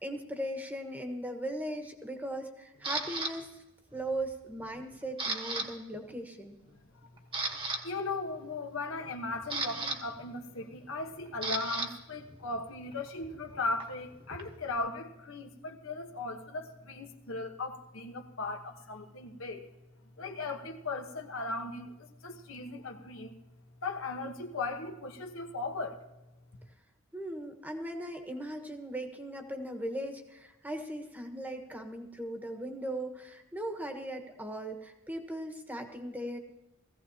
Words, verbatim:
inspiration in the village because happiness flows mindset more than location. You know, when I imagine walking up in the city, I see alarms, quick coffee, rushing through traffic, and the crowded streets. But there is also the strange thrill of being a part of something big. Like every person around you is just chasing a dream. That energy quietly pushes you forward. Hmm, and when I imagine waking up in a village, I see sunlight coming through the window, no hurry at all, people starting their